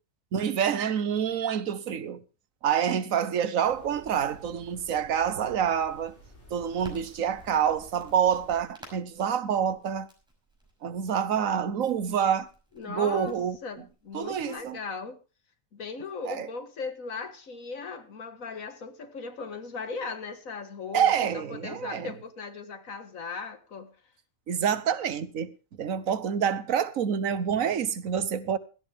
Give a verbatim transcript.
No inverno é muito frio. Aí a gente fazia já o contrário, todo mundo se agasalhava, todo mundo vestia calça, bota, a gente usava bota, usava luva, gorro, Nossa, tudo muito isso. legal. Bem no o É, bom que você lá tinha uma variação que você podia pelo menos variar nessas roupas, não é, poder usar, ter a é. oportunidade de usar casaco. Exatamente. Tem oportunidade para tudo, né? O bom é isso, que você pode